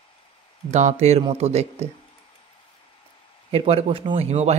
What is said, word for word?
দাঁতের মতো দেখতে। এরপরে প্রশ্ন, হিমবাহের